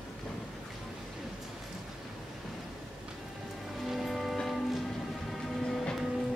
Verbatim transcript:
(no speech)